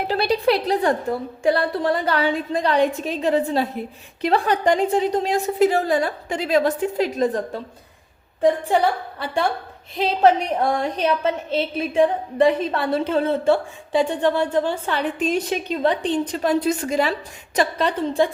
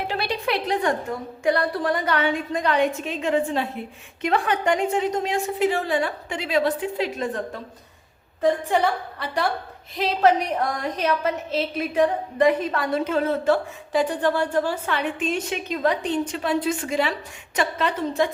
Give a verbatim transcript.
Automatic फेकलं जातं. त्याला तुम्हाला गाळणीतनं गाळायची काही गरज नाही, किंवा हाताने जरी तुम्ही असं फिरवलं ना तरी व्यवस्थित फेकलं जातं. तर चला आता हे पनीर हे आपण एक लिटर दही बांधून ठेवलं होतं, त्याचं जवळजवळ साडेतीनशे किंवा तीनशे पंचवीस ग्रॅम चक्का तुमचा